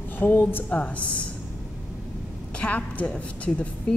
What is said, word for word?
holds us captive to the fear